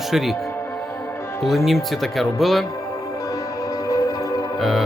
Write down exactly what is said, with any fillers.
рік, коли німці таке робили.